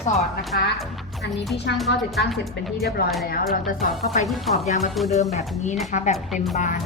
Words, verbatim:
สอดนะคะอันนี้พี่ช่างก็ติดตั้งเสร็จเป็นที่เรียบร้อยแล้วเราจะสอดเข้าไปที่ขอบยางประตูเดิมแบบนี้นะคะแบบเต็มบาน